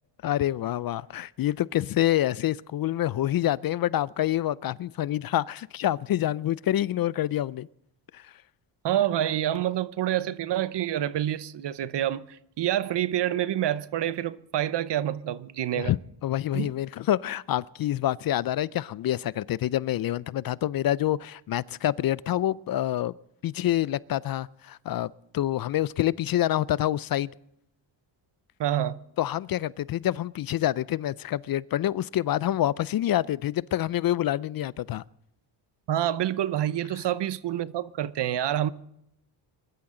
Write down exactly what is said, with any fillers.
अरे वाह वाह, ये तो किस्से ऐसे स्कूल में हो ही जाते हैं, बट आपका ये वाह काफी फनी था कि आपने जानबूझकर ही इग्नोर कर दिया उन्हें। हाँ भाई, हम मतलब थोड़े ऐसे थे ना कि रेबेलियस जैसे थे हम, कि यार फ्री पीरियड में भी मैथ्स पढ़े, फिर फायदा क्या मतलब जीने का। वही वही मेरे को आपकी इस बात से याद आ रहा है कि हम भी ऐसा करते थे। जब मैं इलेवेंथ में था तो मेरा जो मैथ्स का पीरियड था वो अ, पीछे लगता था। अ, तो हमें उसके लिए पीछे जाना होता था उस साइड। हाँ हाँ। तो हम क्या करते थे, जब हम पीछे जाते थे मैथ्स का पीरियड पढ़ने, उसके बाद हम वापस ही नहीं आते थे जब तक हमें कोई बुलाने नहीं आता था। हाँ बिल्कुल भाई, ये तो सभी स्कूल में सब करते हैं यार हम।